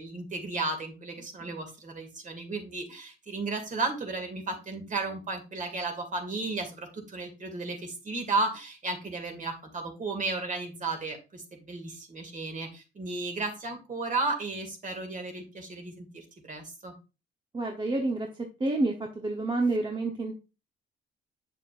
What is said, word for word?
integriate in quelle che sono le vostre tradizioni. Quindi ti ringrazio tanto per avermi fatto entrare un po' in quella che è la tua famiglia, soprattutto nel periodo delle festività e anche di avermi raccontato come organizzate queste bellissime cene. Quindi grazie ancora e spero di avere il piacere di sentirti presto. Guarda, io ringrazio a te, mi hai fatto delle domande veramente